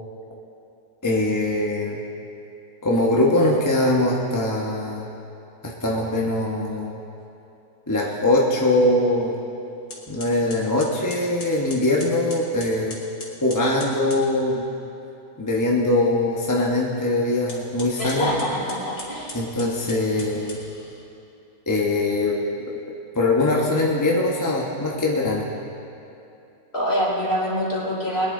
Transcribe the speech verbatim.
eh, como grupo nos quedamos hasta, hasta más o menos las ocho nueve de la noche en invierno, eh, jugando, bebiendo sanamente, bebidas muy sanas. Entonces, eh, por alguna razón en invierno pasaba, más que en verano. Hoy a mí una vez me tocó quedar